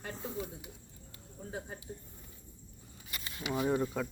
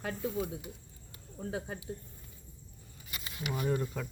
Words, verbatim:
கட்டு போட்டுது உண்ட கட்டு மாதிரி ஒரு கட்டு